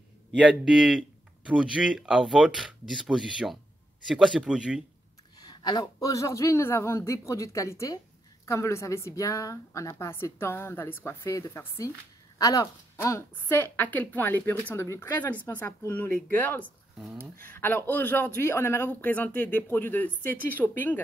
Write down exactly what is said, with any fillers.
il y a des produits à votre disposition. C'est quoi ces produits? Alors aujourd'hui, nous avons des produits de qualité. Comme vous le savez si bien, on n'a pas assez de temps d'aller se coiffer, de faire ci. Alors, on sait à quel point les perruques sont devenues très indispensables pour nous les girls. Mmh. Alors aujourd'hui, on aimerait vous présenter des produits de City Shopping.